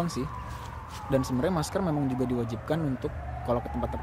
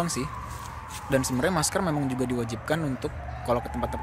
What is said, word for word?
sih. Dan sebenarnya masker memang juga diwajibkan untuk kalau ke tempat-tempat